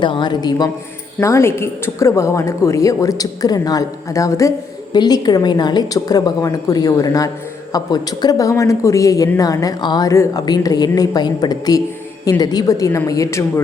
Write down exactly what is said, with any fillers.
இந்த ஆறு தீபம். நாளைக்கு சுக்கிர பகவானுக்கு உரிய ஒரு சுக்கிர நாள், அதாவது வெள்ளிக்கிழமை நாளை சுக்கிர பகவானுக்கு உரிய ஒரு நாள். அப்போது சுக்கிர பகவானுக்கு உரிய எண்ணான ஆறு அப்படின்ற எண்ணை பயன்படுத்தி இந்த தீபத்தை நம்ம ஏற்றும் பொழுது